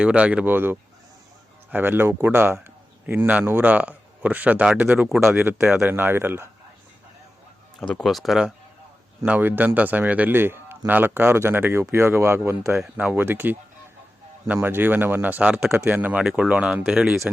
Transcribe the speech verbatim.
ಇವರಾಗಿರ್ಬೋದು, ಅವೆಲ್ಲವೂ ಕೂಡ ಇನ್ನು ನೂರ ವರ್ಷ ದಾಟಿದರೂ ಕೂಡ ಅದಿರುತ್ತೆ, ಆದರೆ ನಾವಿರಲ್ಲ. ಅದಕ್ಕೋಸ್ಕರ ನಾವು ಇದ್ದಂಥ ಸಮಯದಲ್ಲಿ ನಾಲ್ಕಾರು ಜನರಿಗೆ ಉಪಯೋಗವಾಗುವಂತೆ ನಾವು ಬದುಕಿ ನಮ್ಮ ಜೀವನವನ್ನು ಸಾರ್ಥಕತೆಯನ್ನು ಮಾಡಿಕೊಳ್ಳೋಣ ಅಂತ ಹೇಳಿ